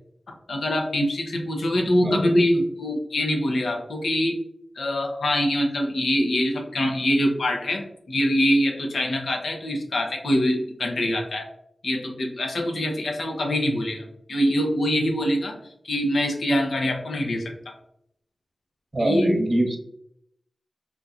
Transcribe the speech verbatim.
अगर आप दीपसिक से पूछोगे तो वो कभी भी वो ये नहीं बोलेगा आपको कि अ, हाँ ये मतलब ये ये जो सब क्या- ये जो पार्ट है ये ये या तो चाइना का आता है तो इसका आता है कोई भी कंट्री का आता है। ये तो फिर ऐसा कुछ ऐसे ऐसा वो कभी नहीं बोलेगा। जो ये वो यही बोलेगा कि मैं इसकी जानकारी आपको नहीं दे सकता। हाँ, यही। डीप